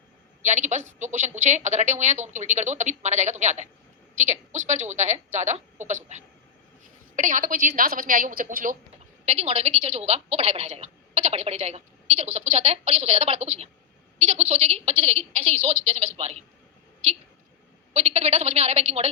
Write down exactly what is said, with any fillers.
यानी कि बस जो क्वेश्चन पूछे अगर रटे हुए हैं तो उनकी उल्टी कर दो, तभी माना जाएगा तुम्हें आता है, ठीक है। उस पर जो होता है ज़्यादा फोकस होता है। बेटा यहाँ तक कोई चीज़ ना समझ में आई हो मुझसे पूछ लो। बैंकिंग मॉडल में टीचर जो होगा वो पढ़ाई पढ़ाया जाएगा, बच्चा पढ़े पढ़े जाएगा। टीचर को सब कुछ आता है और ये सोचा जाता है बालक को कुछ नहीं आता। टीचर खुद सोचेगी, बच्चे से कहेगी ऐसे ही सोच जैसे मैं सोच पा रही हूँ, ठीक। कोई दिक्कत बेटा समझ में आ रहा है बैंकिंग मॉडल?